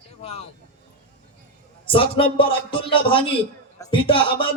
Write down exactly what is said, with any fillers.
সাত নম্বর আব্দুল্লাহ ভানি, পিতা আমান